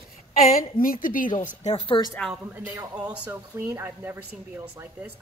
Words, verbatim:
And Meet the Beatles, their first album, and they are all so clean. I've never seen Beatles like this.